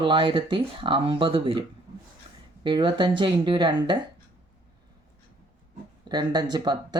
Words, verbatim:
തൊള്ളായിരത്തി അമ്പത് വരും. എഴുപത്തഞ്ച് ഇൻറ്റു രണ്ട് രണ്ടഞ്ച് പത്ത്